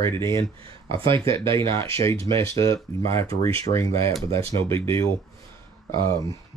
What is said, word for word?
it in. I think that day night shade's messed up. You might have to restring that, but that's no big deal. Um,